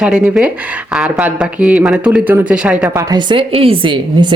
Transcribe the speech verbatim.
শাড়ি নেবে আর বাদ বাকি মানে তুলির জন্য যে শাড়িটা পাঠাইছে এই যে নিচে